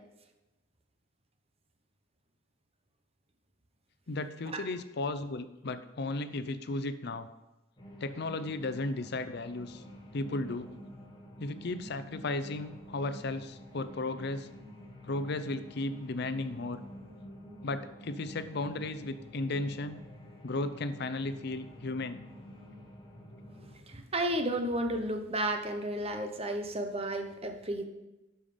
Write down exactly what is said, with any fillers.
That future is possible, but only if we choose it now. Technology doesn't decide values, people do. If we keep sacrificing ourselves for progress, progress will keep demanding more. But if we set boundaries with intention, growth can finally feel human. I don't want to look back and realize I survived everything.